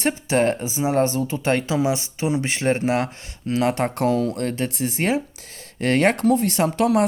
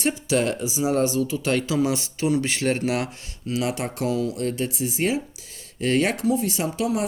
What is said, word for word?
receptę znalazł tutaj Thomas Thurmbichler na, na taką decyzję. Jak mówi sam Thomas,